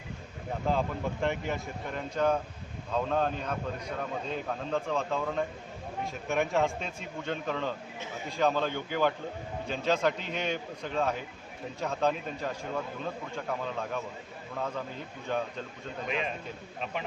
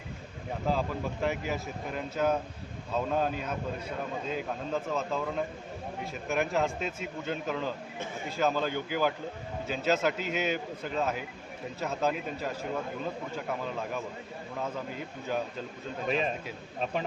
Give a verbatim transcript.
आणि आता आपण बघताय की या शेतकऱ्यांच्या भावना आणि ह्या परिसरामध्ये एक आनंदाचं वातावरण आहे आणि शेतकऱ्यांच्या हस्तेच ही पूजन करणं अतिशय आम्हाला योग्य वाटलं की ज्यांच्यासाठी हे सगळं आहे त्यांच्या हाताने त्यांचे आशीर्वाद घेऊनच पुढच्या कामाला लागावं म्हणून आज आम्ही ही पूजा जलपूजन त्यांच्या हस्ते केलं. आपण